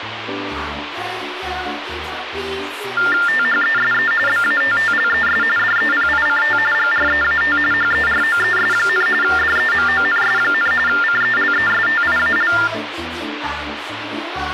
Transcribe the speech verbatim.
(no speech)